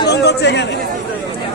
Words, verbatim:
করছে এখানে।